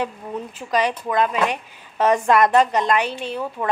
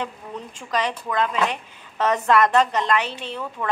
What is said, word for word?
भून चुका है। थोड़ा मैंने ज़्यादा गला ही नहीं हूँ, थोड़ा